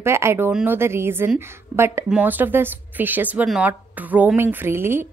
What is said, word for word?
I don't know the reason, but most of the fishes were not roaming freely.